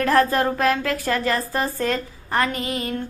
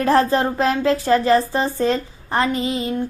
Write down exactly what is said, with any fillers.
दीड हजार रुपयांपेक्षा जास्त असेल आणि